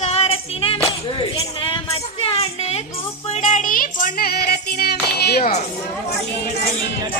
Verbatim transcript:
ரத்தினமே என்ன மச்சான்னு கூப்பிடடி பொண்ணு ரத்தினமே